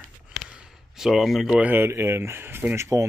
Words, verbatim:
So I'm going to go ahead and finish pulling